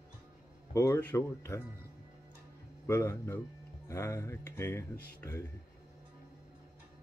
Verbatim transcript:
for a short time, but I know I can't stay.